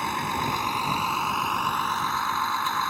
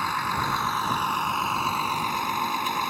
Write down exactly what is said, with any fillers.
(no speech)